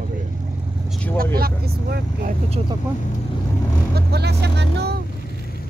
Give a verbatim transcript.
С человека. А это что такое? Вот wala siyang ano.